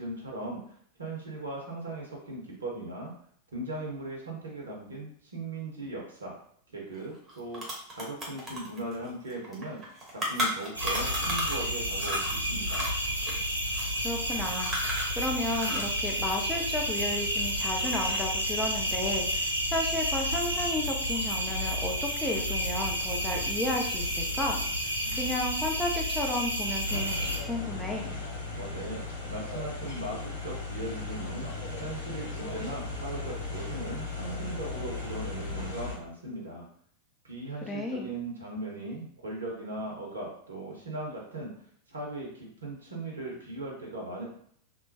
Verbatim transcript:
지금처럼 현실과 상상이 섞인 기법이나 등장인물의 선택에 담긴 식민지 역사, 개그, 또 가족 중심 문화를 함께 보면 작품이 더욱더 풍부하게 다가올 수 있습니다. 그렇구나. 그러면 이렇게 마술적 리얼리즘이 자주 나온다고 들었는데 현실과 상상이 섞인 장면을 어떻게 읽으면 더 잘 이해할 수 있을까? 그냥 판타지처럼 보면 되는지 궁금해. 네, 나사 같은 마술적 리얼리즘은 현실의 구조나 사회적 조짐을 상징적으로 드러내는 경우가 많습니다. 비현실적인 그래. 장면이 권력이나 억압, 또 신앙 같은 사회의 깊은 층위를 비유할 때가 많은